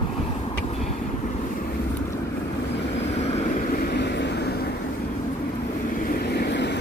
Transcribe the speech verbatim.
(no speech)